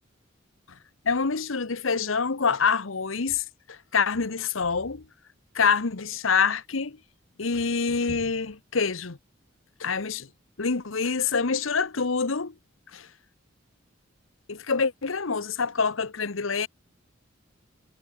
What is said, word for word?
É uma mistura de feijão com arroz, carne de sol, carne de charque e queijo. Aí mis- linguiça, mistura tudo e fica bem cremoso, sabe? Coloca creme de leite.